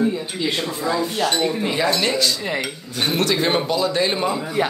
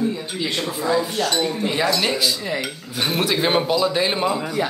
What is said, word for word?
Ik heb er vijf. Ja, ik heb niks. Nee. Moet ik weer mijn ballen delen, man? Ja.